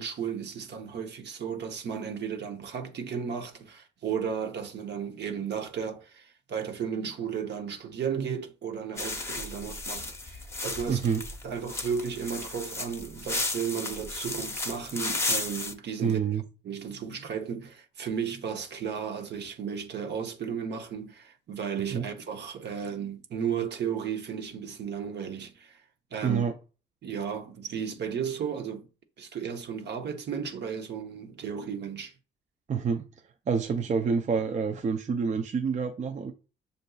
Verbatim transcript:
Schulen ist es dann häufig so, dass man entweder dann Praktiken macht oder dass man dann eben nach der weiterführenden Schule dann studieren geht oder eine Ausbildung dann noch macht. Also das Mhm. kommt einfach wirklich immer drauf an, was will man in der Zukunft machen. Ähm, diesen Weg kann Mhm. ich nicht dazu bestreiten. Für mich war es klar, also ich möchte Ausbildungen machen, weil ich Mhm. einfach ähm, nur Theorie finde ich ein bisschen langweilig. Ähm, Ja. ja, wie ist bei dir so? Also bist du eher so ein Arbeitsmensch oder eher so ein Theoriemensch? Mhm. Also, ich habe mich auf jeden Fall, äh, für ein Studium entschieden gehabt nach